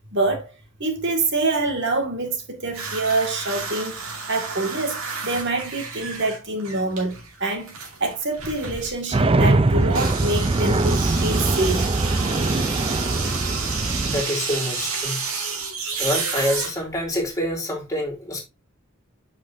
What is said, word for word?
But if they say I love mixed with a fear, shouting at police, they might be think that the normal and accept the relationship that do not make them feel safe. That is so much true. Even I also sometimes experience something